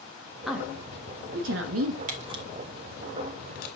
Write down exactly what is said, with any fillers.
Oh, you cannot be.